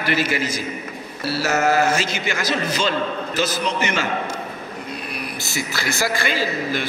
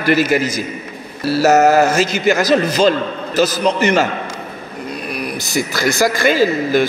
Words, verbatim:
de légaliser. La récupération, le vol d'ossements humains, c'est très sacré. Le